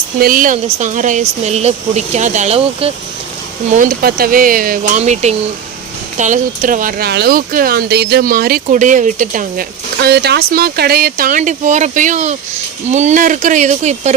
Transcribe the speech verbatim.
Smell, அந்த சாராய smell பிடிக்காத அளவுக்கு மோந்து பார்த்தாவே வாமிட்டிங், தலை சுற்றுற வர்ற அளவுக்கு அந்த இதை மாதிரி குடியை விட்டுட்டாங்க. அந்த டாஸ்மாக் கடையை தாண்டி போகிறப்பையும் முன்னே இருக்கிற இதுக்கும் இப்போ